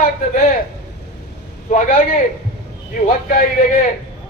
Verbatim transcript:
ಆಗ್ತದೆ. ಸೊ ಹಾಗಾಗಿ ಈ ವಕ್ ಕಾಯ್ದೆಗೆ